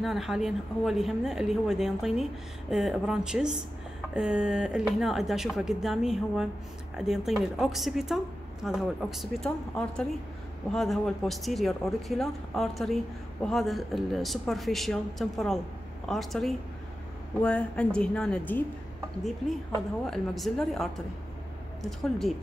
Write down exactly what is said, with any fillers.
هنا حاليا هو اللي يهمنا اللي هو دا ينطيني برانشز. اللي هنا دا اشوفه قدامي هو دا ينطيني الاوكسيبيتال، هذا هو الاوكسيبيتال ارتري، وهذا هو البوستيريور اوريكولار ارتري، وهذا السوبرفيشال تمبورال ارتري، وعندي هنا ديب ديبلي هذا هو الماكسيلري ارتري. ندخل ديب.